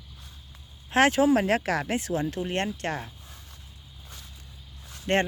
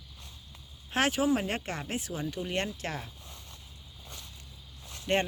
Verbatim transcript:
พาชมบรรยากาศในสวนทุเรียนจ้าแดด